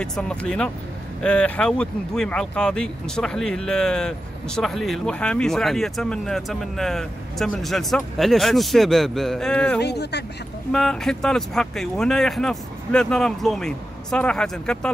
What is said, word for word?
يتصنت لينا. حاولت ندوي مع القاضي نشرح ليه نشرح ليه المحامي شرع لي ثمن ثمن ثمن الجلسه. علاش شنو السبب؟ آه هو ما حيت طالبت بحقي، وهنايا حنا في بلادنا راه مظلومين صراحه. كطالب